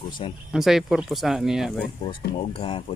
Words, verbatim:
Kusan. Ang sa purpose ana niya bay? Purpose kumuughan.